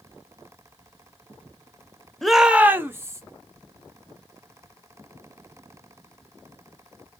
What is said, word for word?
Loose!